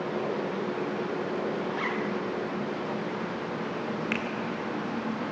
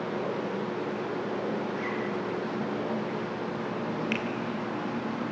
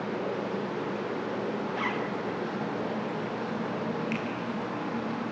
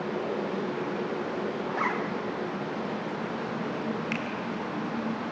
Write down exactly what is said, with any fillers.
(no speech)